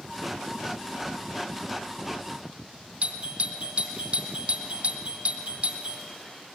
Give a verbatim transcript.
(no speech)